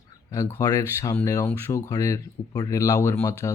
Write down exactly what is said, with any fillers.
ঘরের সামনের অংশ, ঘরের উপরে লাউয়ের মাচা